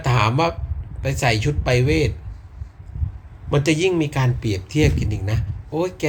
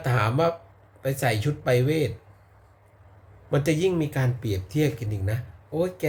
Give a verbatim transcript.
ถามว่าไปใส่ชุดไปเวทมันจะยิ่งมีการเปรียบเทียบกันอีกนะโอ้ยแก